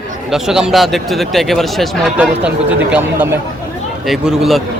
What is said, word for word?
দর্শক আমরা দেখতে দেখতে একেবারে শেষ মুহূর্তে অবস্থান করছি, কেমন দামে এই গরুগুলো